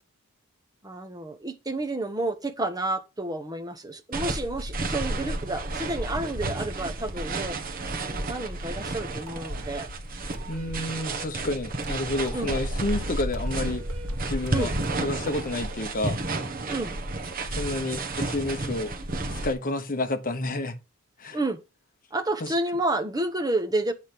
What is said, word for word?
あの、行ってみるのも手かなとは思います。すもしもし、そういうグループがすでにあるんであれば、多分ね、何人かいらっしゃると思うので。うーん、確かに。なるほど。うん。その エスエヌエス とかであんまり自分はうん。探したことないっていうか、うん。そんなに エスエヌエス を使いこなせてなかったんで。うん。あと普確通に、かまあ、Google でで